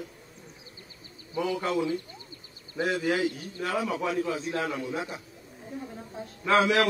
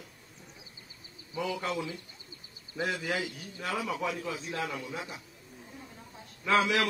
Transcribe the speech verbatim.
Mo kauni. Na thia i na wa makwani kwa zila na munaka. Na me